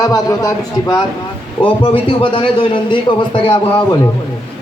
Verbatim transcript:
আর্দ্রতা, বৃষ্টিপাত ও প্রভৃতি উপাদানের দৈনন্দিন অবস্থাকে আবহাওয়া বলে।